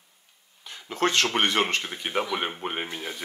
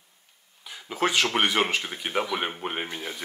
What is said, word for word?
Ну, хочется, чтобы были зернышки такие, да, более, более-менее